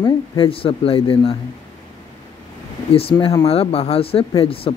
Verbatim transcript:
में phase supply देना है। इसमें हमारा बाहर से फेज सप्लाई